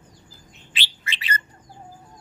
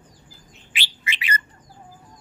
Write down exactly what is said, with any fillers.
(no speech)